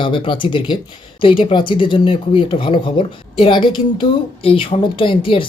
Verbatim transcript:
হবে প্রার্থীদেরকে। তো এইটা প্রার্থীদের জন্য খুবই একটা ভালো খবর। এর আগে কিন্তু এই সনদটা এনটিআর